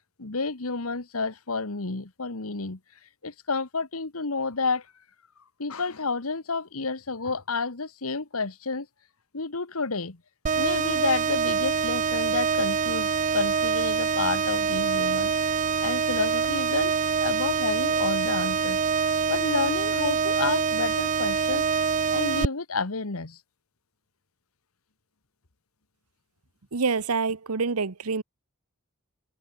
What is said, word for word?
big human search for me for meaning. It's comforting to know that people thousands of years ago asked the same questions we do today. Maybe that's the biggest lesson that confuse, confusion is a part of being human. And philosophy isn't about having all the answers, but learning how to ask better questions and live with awareness. Yes, I couldn't agree.